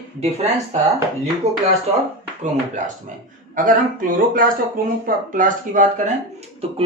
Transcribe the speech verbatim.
Difference था leucoplast और chromoplast में। अगर हम क्लोरोप्लास्ट और क्रोमोप्लास्ट की बात करें तो